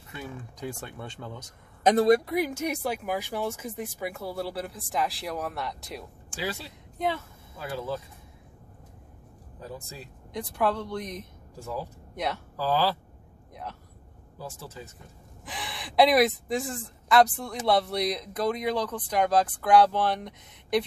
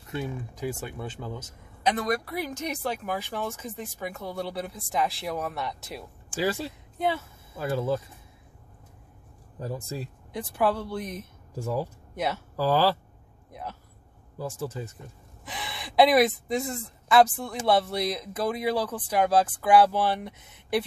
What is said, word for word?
cream tastes like marshmallows. And the whipped cream tastes like marshmallows because they sprinkle a little bit of pistachio on that too. Seriously? Yeah. I gotta look. I don't see. It's probably... dissolved? Yeah. Aw. Yeah. Well, still tastes good. Anyways, this is absolutely lovely. Go to your local Starbucks, grab one. If